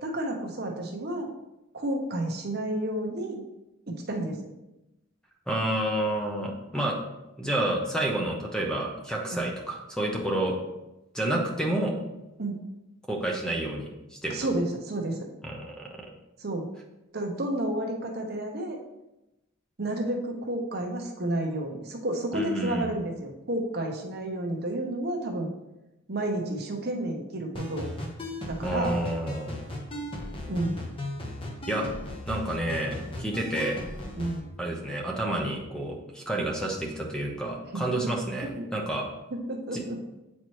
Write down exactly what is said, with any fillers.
だからこそ私は後悔しないように生きたいです。ああ、まあ、じゃあ、最後の、例えば、100うん。歳とか、そういうところじゃなくても、うん。後悔しないようにしてると。そうです、そうです。うーん。そう。だからどんな終わり方であれ、なるべく後悔は少ないように。そこ、そこうで繋がるんん。ですよ。後悔しないようにというのは多分、毎日一生懸命生きることだあから、あ。うん、いや、なんかね、聞いてて、うん。あれですね、頭にこう、光が差してきたというか、感動しますね。なんか、じ